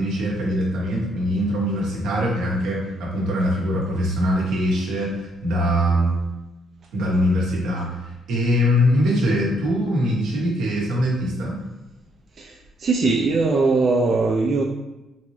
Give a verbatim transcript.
ricerca direttamente, quindi intrauniversitario, che anche appunto nella figura professionale che esce da, dall'università. E invece tu mi dicevi che sei un dentista? Sì, sì, io, io